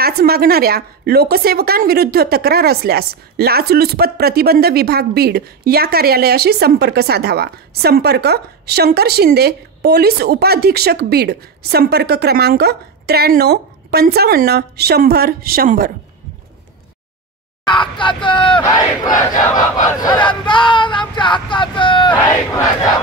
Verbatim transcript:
लाच मागणाऱ्या लोकसेवकांविरुद्ध तक्रार असल्यास लाचलुचपत प्रतिबंध विभाग बीड या कार्यालयाशी संपर्क साधावा। संपर्क शंकर शिंदे, पोलीस उपाधीक्षक बीड। संपर्क क्रमांक त्र्याण्णव पंचावन्न शंभर शंभर। हक्काचं